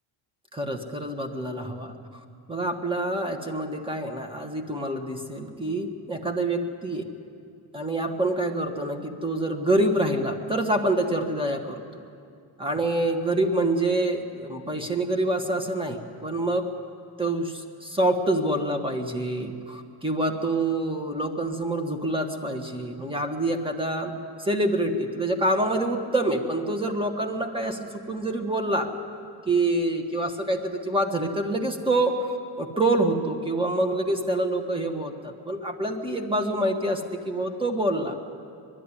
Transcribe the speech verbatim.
खरंच, खरंच बदलायला हवा. बघा आपल्या ह्याच्यामध्ये काय आहे ना, आजही तुम्हाला दिसेल, की एखादा व्यक्ती आहे आणि आपण काय करतो ना, की तो जर गरीब राहिला तरच आपण त्याच्यावरती दया करतो. आणि गरीब म्हणजे पैशाने गरीब असं असं नाही. पण मग तो सॉफ्टच बोलला पाहिजे किंवा तो लोकांसमोर झुकलाच पाहिजे. म्हणजे अगदी एखादा सेलिब्रिटी त्याच्या कामामध्ये उत्तम आहे. पण तो जर लोकांना काही असं चुकून जरी बोलला, की किंवा असं काहीतरी त्याची वाद झाली, तर लगेच तो ट्रोल होतो किंवा मग लगेच त्याला लोकं हे बोलतात. पण आपल्याला ती एक बाजू माहिती असते, की बाबा तो बोलला.